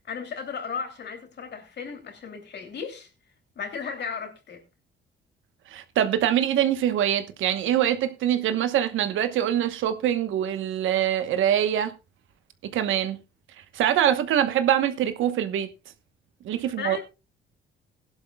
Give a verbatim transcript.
انا مش قادره اقراه عشان عايزه اتفرج على الفيلم عشان ما يتحرقليش، بعد كده هرجع اقرا الكتاب. طب بتعملي ايه تاني في هواياتك؟ يعني ايه هواياتك تاني غير مثلا احنا دلوقتي قلنا الشوبينج والقرايه، ايه كمان؟ ساعات على فكره انا بحب اعمل تريكو في البيت، ليكي في الموضوع؟